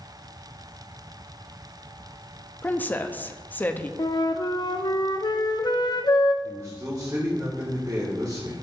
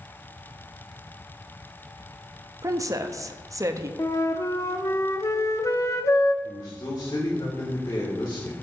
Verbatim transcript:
"Princess," said he. He was still sitting up in the bed listening.